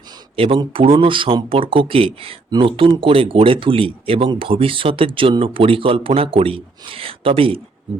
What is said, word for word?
এবং পুরনো সম্পর্ককে নতুন করে গড়ে তুলি এবং ভবিষ্যতের জন্য পরিকল্পনা করি। তবে